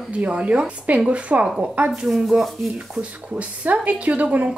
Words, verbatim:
di olio, spengo il fuoco, aggiungo il couscous e chiudo con un